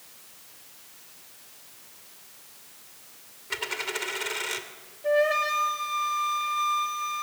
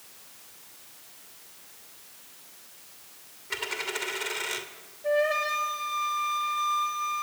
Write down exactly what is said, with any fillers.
(no speech)